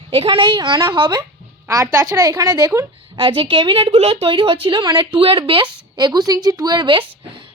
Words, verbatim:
এখানেই আনা হবে। আর তাছাড়া এখানে দেখুন যে ক্যাবিনেটগুলো তৈরি হচ্ছিল, মানে টু এর বেস, একুশ ইঞ্চি টু এর বেস,